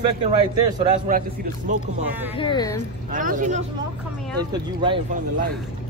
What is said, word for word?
Expecting right there, so that's where I can see the smoke come off. Yeah. I don't see no smoke coming out. It's because you right in front of the light.